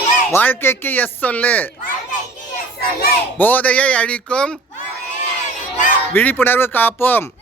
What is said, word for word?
வாழ்க்கைக்கு எஸ் சொல்லு. போதையை அழிக்கும் விழிப்புணர்வு காப்போம்.